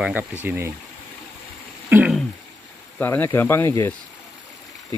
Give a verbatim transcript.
Tangkap di sini. Caranya gampang nih guys.